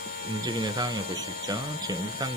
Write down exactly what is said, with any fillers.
움직이는 상황을 볼 수 있죠. 지금 일단